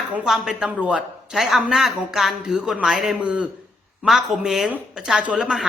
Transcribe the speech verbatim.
ของความเป็นตำรวจใช้อำนาจของการถือกฎหมายในมือมาข่มเหงประชาชนและมาหา